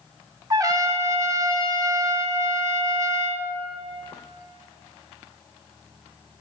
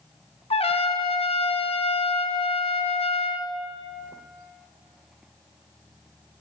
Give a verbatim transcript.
(no speech)